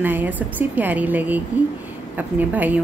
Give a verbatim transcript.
बनाया सबसे प्यारी लगेगी। अपने भाइयों